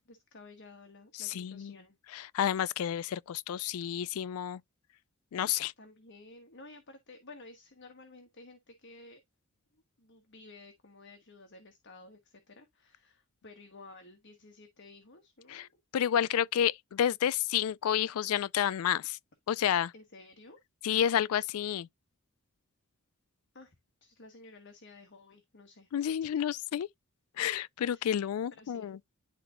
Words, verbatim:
descabellado la, la Sí, situación. además que debe ser costosísimo, no sé. También, no, y aparte, bueno, es normalmente gente que bu- vive como de ayudas del Estado, etcétera, pero igual diecisiete hijos, ¿no? Pero igual creo que desde cinco hijos ya no te dan más. O sea, ¿En serio? sí es algo así. Ah, entonces la señora lo hacía de hobby, no sé. Sí, yo no sé, pero qué Pero sí, loco.